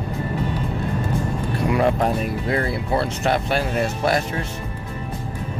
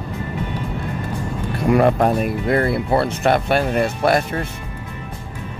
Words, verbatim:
Coming up on a very important stop sign that has flashers.